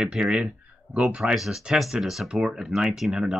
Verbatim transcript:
period, gold prices tested a support of nineteen hundred dollars.